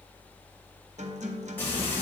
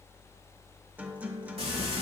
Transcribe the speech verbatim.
(no speech)